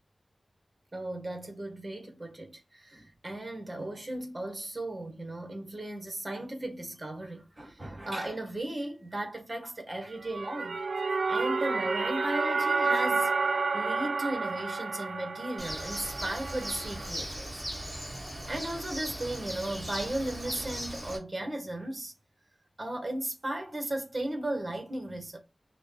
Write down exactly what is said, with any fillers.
Oh, that's a good way to put it. And the oceans also, you know, influence the scientific discovery uh, in a way that affects the everyday life. And the marine biology has led to innovations in material inspired by the sea creatures. And also this thing, you know, bioluminescent organisms uh, inspired the sustainable lightning research.